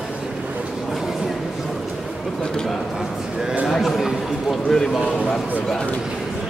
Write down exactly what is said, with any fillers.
Looks like a bat. Yeah. And actually, it was really long after a bat.